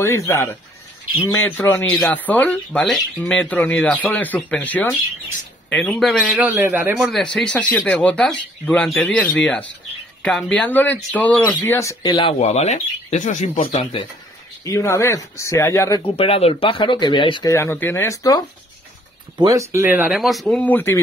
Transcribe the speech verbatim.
Podéis dar metronidazol, ¿vale? Metronidazol en suspensión. En un bebedero le daremos de seis a siete gotas durante diez días, cambiándole todos los días el agua, ¿vale? Eso es importante. Y una vez se haya recuperado el pájaro, que veáis que ya no tiene esto, pues le daremos un multivitamínico.